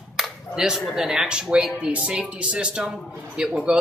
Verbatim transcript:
This will then actuate the safety system. It will go